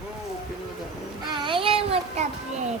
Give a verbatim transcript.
Ah, ayaw mo tablet.